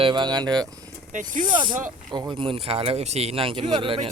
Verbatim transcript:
เลยว่างั้นเถอะแต่เชื่อเถอะโอ้ยหมื่นขาแล้ว เอฟ ซี นั่งจนหมื่นเลยเนี่ย